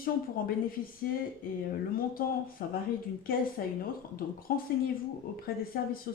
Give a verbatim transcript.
Pour en bénéficier, et le montant ça varie d'une caisse à une autre, donc renseignez-vous auprès des services sociaux